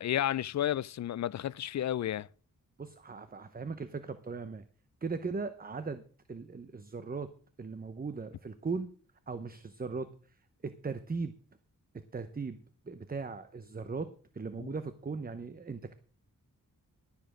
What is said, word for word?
يعني شويه بس ما ما دخلتش فيه قوي يعني. بص هف- هفهمك الفكره بطريقه ما. كده كده عدد ال- ال- الذرات اللي موجوده في الكون، او مش الذرات، الترتيب الترتيب بتاع الذرات اللي موجوده في الكون. يعني انت